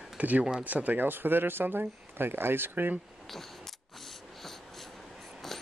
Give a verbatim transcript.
Did you want something else with it or something? Like ice cream?